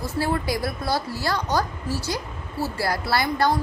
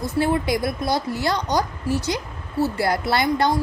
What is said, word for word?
उसने वो table cloth लिया और नीचे कूद गया, क्लाइम डाउन